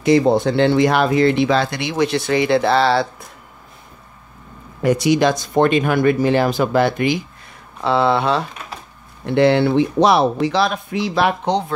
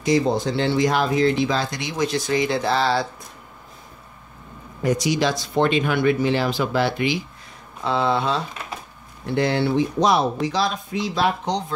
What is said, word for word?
cables. And then we have here the battery, which is rated at, let's see, that's fourteen hundred milliamps of battery. Uh-huh. And then we, wow, we got a free back cover.